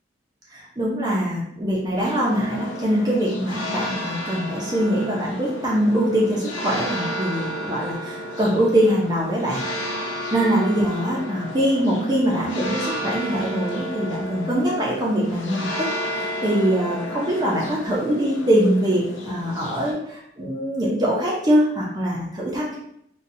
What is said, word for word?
Đúng là việc này đáng lo ngại đó, cho nên cái việc mà bạn, à, cần phải suy nghĩ và bạn quyết tâm ưu tiên cho sức khỏe là một điều, gọi là, cần ưu tiên hàng đầu với bạn. Nên là bây giờ á, à, khi một khi mà đã ổn định cái sức khỏe như vậy rồi ấy, thì bạn cần cân nhắc lại cái công việc này ngay lập tức. Thì, ờ, không biết là bạn có thử đi tìm việc, ờ, ở, ưm, những chỗ khác chưa? Hoặc là thử thách